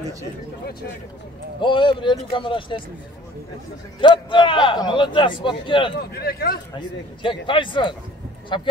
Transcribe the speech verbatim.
О, Эври, камера açtın. Katta! Молодец, Баткен! Тек Тайсон!